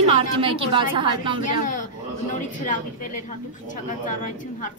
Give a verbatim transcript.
Մարտի մեկի բացահայտման վրա նորից հրավիրվել էր հատուկ քչական ծառայություն հարց